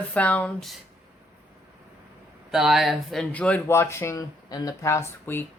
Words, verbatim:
found that I have enjoyed watching in the past week